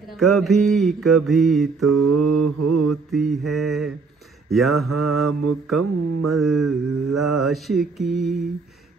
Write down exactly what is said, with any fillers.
कभी कभी तो होती है यहाँ मुकम्मल आशिकी,